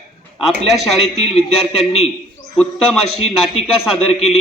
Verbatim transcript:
आपल्या शाळेतील विद्यार्थ्यांनी उत्तम अशी नाटिका सादर केली।